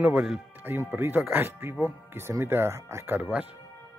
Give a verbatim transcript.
Por el, hay un perrito acá, el Pipo, que se mete a, a escarbar.